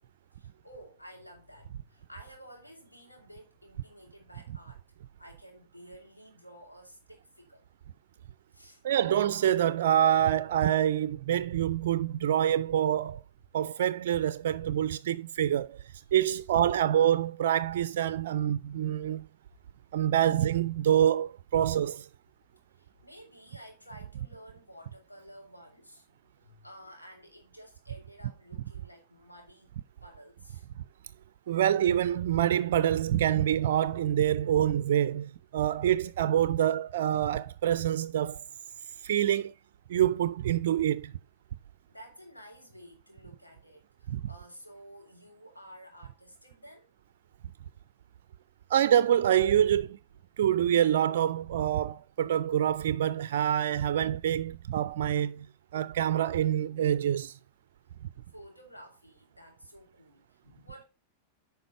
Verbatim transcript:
Oh, I love that. I have always been a bit intimidated by art. I can barely draw a stick figure. Yeah, don't say that. I I bet you could draw a per- perfectly respectable stick figure. It's all about practice and um, mm, embracing the process. Maybe I tried to learn watercolor once, uh, and it just ended up looking like muddy puddles. Well, even muddy puddles can be art in their own way. Uh, it's about the uh, expressions, the feeling you put into it. That's a nice way to look at it. Uh, so you are artistic then? I double. I used to do a lot of uh, photography, but I haven't picked up my uh, camera in ages. Photography, that's so cool. What